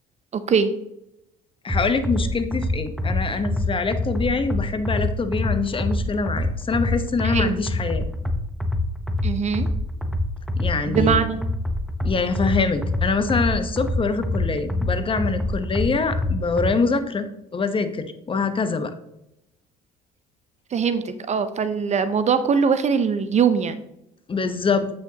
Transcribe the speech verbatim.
اوكي. هقولك مشكلتي في ايه. انا انا في علاج طبيعي وبحب علاج طبيعي، ما عنديش اي مشكله معاه، بس انا بحس ان انا ما حلو. عنديش حياه. مهم. يعني بمعنى. يعني افهمك، انا مثلا الصبح بروح الكليه، برجع من الكليه ورايا مذاكره وبذاكر وهكذا بقى. فهمتك، اه، فالموضوع كله واخد اليوم يعني. بالظبط.